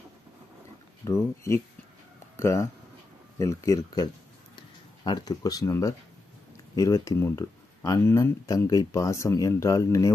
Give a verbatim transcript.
ரு இக் க எல் கிற்கல். அடுத்து கொஸ்டின் நம்பர் இருபத்தி மூன்று. அண்ணன் தங்கை பாசம் என்றால் நினைவு